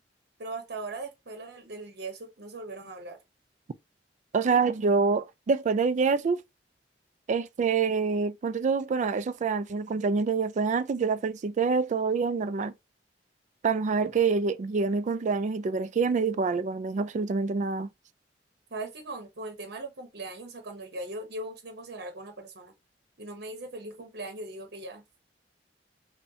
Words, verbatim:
Pero hasta ahora, después lo del, del yeso, no se volvieron a hablar. O sea, yo después del yeso, este, ponte tú, bueno, eso fue antes, el cumpleaños de ella fue antes, yo la felicité, todo bien, normal. Vamos a ver que ella lle- llega mi cumpleaños y tú crees que ella me dijo algo, no me dijo absolutamente nada. Sabes que con, con el tema de los cumpleaños, o sea, cuando ya yo llevo mucho tiempo sin hablar con una persona y no me dice feliz cumpleaños, digo que ya.